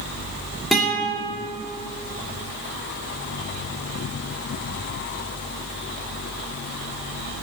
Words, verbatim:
(no speech)